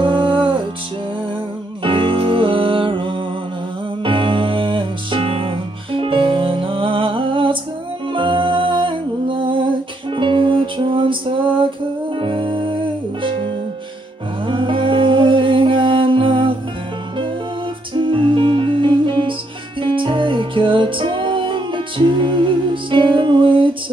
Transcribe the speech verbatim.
Searching, you were on a mission, and I asked the mind like neutrons the collision. I got nothing left to lose. You take your time to choose and wait.